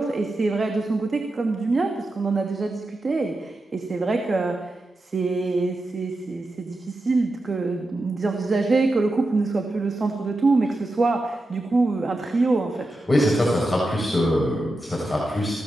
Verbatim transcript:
et c'est vrai de son côté comme du mien, puisqu'on en a déjà discuté et et c'est vrai que c'est c'est c'est c'est difficile que d'envisager que le couple ne soit plus le centre de tout, mais que ce soit du coup un trio, en fait. Oui, c'est ça, ça sera plus, heu, ça sera plus